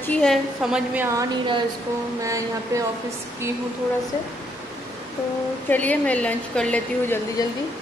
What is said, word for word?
अच्छी है, समझ में आ नहीं रहा इसको। मैं यहाँ पे ऑफिस की हूँ थोड़ा से, तो चलिए मैं लंच कर लेती हूँ जल्दी जल्दी।